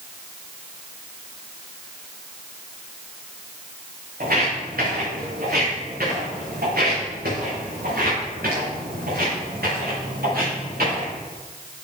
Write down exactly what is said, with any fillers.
(no speech)